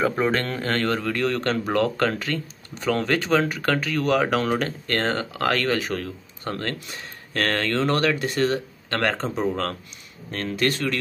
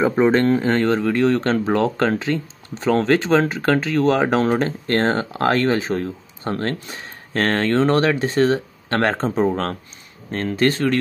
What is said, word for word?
uploading uh, your video, you can block country from which one country you are downloading. uh, I will show you something. Uh, you know that this is American program. In this video